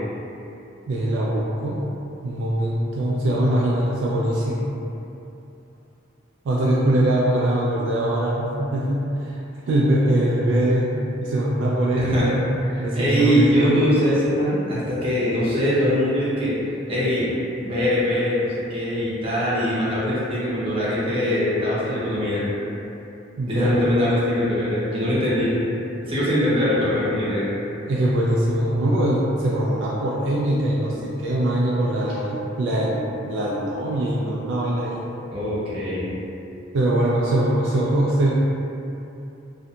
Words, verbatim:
Desde la busco un momento. O sea, imagínate, saborísimo. Otro que culera, ahora me acordé ahora. El, ve- el ver eso, Napoleón. No sé si lo Ey, yo no viste. conocía a ese man hasta que, no sé, todo el mundo dijo que, hey, Bere, Bere, no sé qué y tal, y mandaban stickers por toda la gente que estaba haciendo economía. Ya. Literalmente mandaban stickers de Bere, y no lo entendí. Sigo sin entenderlo, pero me hago una idea. Es que es buenísimo. No, porque se formó una polémica y no sé qué, una vaina con la, la, la novia y no, una vaina ahí. Ok. Pero bueno, se, se, se,